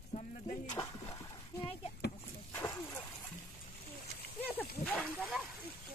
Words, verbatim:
सामने दही यहाँ क्या ये सब पूरा अंदर है।